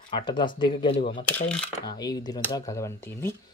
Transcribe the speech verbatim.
අට දස් දෙක ගැලුවා මතකයි. ආ ඒ විදිහට තමයි ගලවන්න තියෙන්නේ.